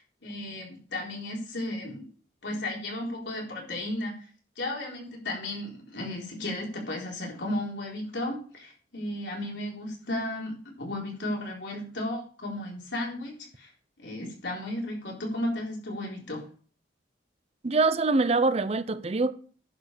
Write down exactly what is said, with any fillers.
eh, también es, eh, pues ahí lleva un poco de proteína. Ya obviamente también, eh, si quieres, te puedes hacer como un huevito. Eh, a mí me gusta huevito revuelto como en sándwich. Eh, está muy rico. ¿Tú cómo te haces tu huevito? Yo solo me lo hago revuelto, te digo.